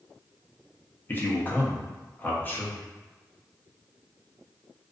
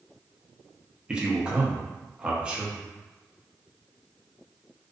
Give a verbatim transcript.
If you will come, I will show you.